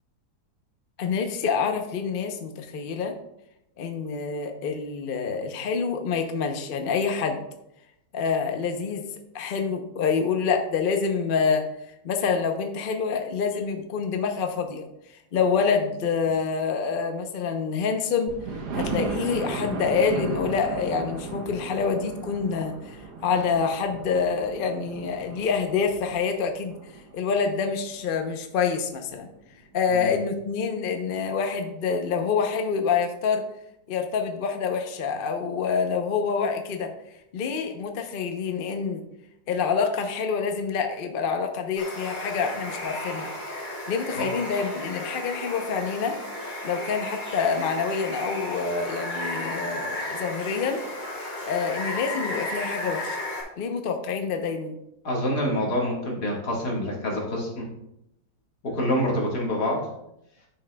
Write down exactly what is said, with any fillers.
انا نفسي اعرف ليه الناس متخيله ان ال- الحلو ما يكملش، يعني اي حد آه لذيذ حلو يقول لا ده لازم، آه مثلا لو بنت حلوه لازم يكون دماغها فاضيه، لو ولد آه آه مثلا هانسوم هتلاقيه حد قال انه لا يعني مش ممكن الحلاوه دي تكون على حد آه يعني ليه اهداف في حياته، اكيد الولد ده مش مش كويس مثلا. آه انه مم. اتنين ان واحد لو هو حلو يبقى يختار يرتبط بواحدة وحشة، او لو هو وا- كده. ليه متخيلين ان العلاقة الحلوة لازم لا يبقى العلاقة ديت فيها حاجة احنا مش عارفينها؟ ليه متخيلين ده ان الحاجة الحلوة في عينينا لو كان حتى معنويا او آه، يعني آه، ظاهريا، آه، ان لازم يبقى فيها حاجة وحشة؟ ليه متوقعين ده دايما؟ أظن الموضوع ممكن بينقسم لكذا قسم، وكلهم مرتبطين ببعض.